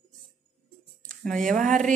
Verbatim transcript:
Lo llevas arriba.